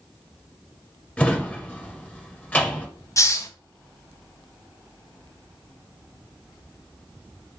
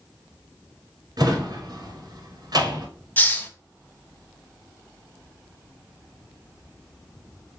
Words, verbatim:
(no speech)